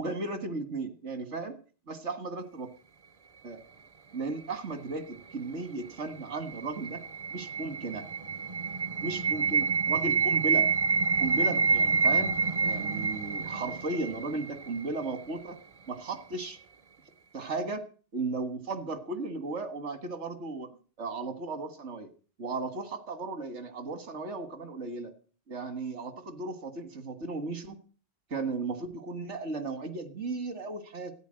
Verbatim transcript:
وامير راتب الاثنين يعني فاهم، بس احمد راتب اكتر لان احمد راتب كميه فن عند الراجل ده مش ممكنه مش ممكنه راجل قنبله قنبله يعني فاهم، يعني حرفيا الراجل ده قنبله موقوته ما اتحطش في حاجه الا وفجر كل اللي جواه، ومع كده برضه على طول ادوار ثانويه، وعلى طول حتى ادواره يعني ادوار ثانويه وكمان قليله. يعني اعتقد دوره في فاطين في فاطين وميشو كان المفروض يكون نقله نوعيه كبيره قوي في حياته.